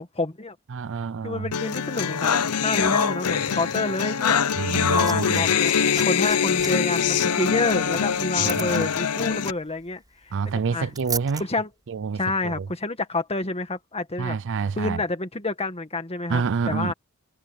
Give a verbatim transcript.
ผมเนี่ย อา คือมันเป็นเกมที่สนุกอะครับ ห้า วี ห้า เนาะ เหมือน Counter เลย คน ห้า คนเจอกัน มัน Player แล้วก็มีวางระเบิด มีตู้ระเบิด อะไรเงี้ย อ๋อ แต่มี สกิล ใช่ไหม? คุณแชมป์ สกิล มี ใชส่กคิล รับ คุณแชมป์รู้จัก Counter ใช่ไหมครับ? อาจจะแบบ ใช่ ปืนๆ ๆ ๆ อาจจะเป็นชุดเดียวกันเหมือนกัน ใช่ไหมคอรับ? แต่ว่า า ๆ